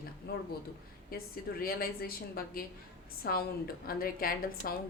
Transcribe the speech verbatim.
ನೋಡ್ಬೋದು. ಎಸ್, ಇದು ರಿಯಲೈಸೇಷನ್ ಬಗ್ಗೆ ಸೌಂಡ್ ಅಂದರೆ ಕ್ಯಾಂಡಲ್ ಸೌಂಡ್